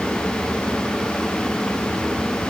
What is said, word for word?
(no speech)